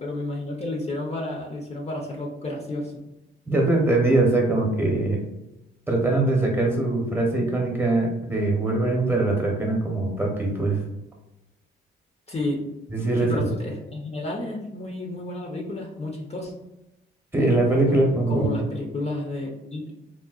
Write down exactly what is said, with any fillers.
pero me imagino que lo hicieron para, lo hicieron para hacerlo gracioso. Ya te entendí, o sea, como que trataron de sacar su frase icónica de Wolverine, pero la trajeron como papi, pues, Sí, sí, decirles pero así. eh, en general es muy, muy buena la película, muy chistosa, Sí, la película fue muy como las buena. películas de It.